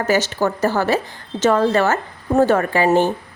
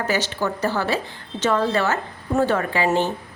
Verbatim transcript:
Paste করতে হবে, জল দেওয়ার কোনো দরকার নেই।